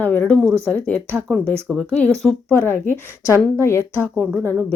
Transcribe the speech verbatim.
ನಾವು ಎರಡು ಮೂರು ಸಾರಿ ಎತ್ತು ಹಾಕ್ಕೊಂಡು ಬೇಯಿಸ್ಕೋಬೇಕು. ಈಗ ಸೂಪರಾಗಿ ಚೆನ್ನಾಗಿ ಎತ್ತು ಹಾಕ್ಕೊಂಡು ನಾನು